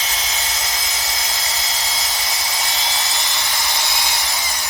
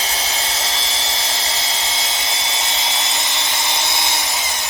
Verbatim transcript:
(no speech)